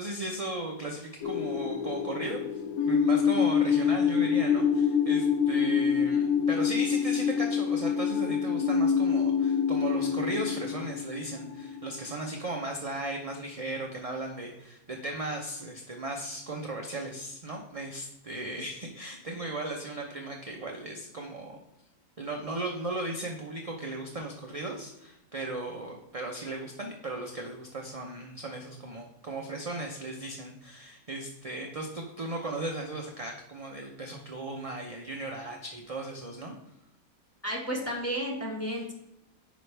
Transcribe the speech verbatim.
No sé si eso clasifique como, como corrido, más como regional, yo diría, ¿no? Este, pero sí, sí te, sí te cacho, o sea, entonces a ti te gustan más como, como los corridos fresones, le dicen, los que son así como más light, más ligero, que no hablan de, de temas este, más controversiales, ¿no? Este, tengo igual así una prima que igual es como, no, no, lo, no lo dice en público que le gustan los corridos, pero, pero sí le gustan, pero los que les gustan son, son esos como, como fresones, les dicen. Este, entonces tú, tú no conoces a esos acá como del Peso Pluma y el Junior H y todos esos, ¿no? Ay, pues también, también.